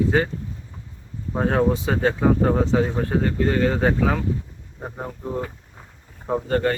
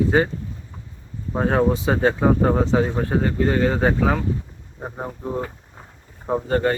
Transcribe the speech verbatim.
যে বাসার অবস্থা দেখলাম, তারপর চারিপাশে যে ঘুরে ঘুরে দেখলাম দেখলাম তো সব জায়গায়